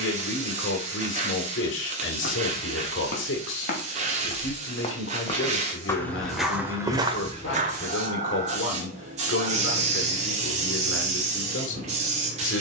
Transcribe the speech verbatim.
He had really caught three small fish and said he had caught six. It used to make him quite jealous to hear a man whom he knew for a fact had only caught one going about telling people he had landed two dozen.